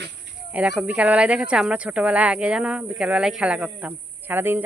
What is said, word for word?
এই দেখো বিকালবেলায় দেখেছো আমরা ছোটোবেলায় আগে জানো বিকালবেলায় খেলা করতাম সারাদিন